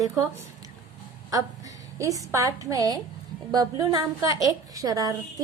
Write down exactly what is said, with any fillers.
देखो अब इस पाठ में बबलू नाम का एक शरारती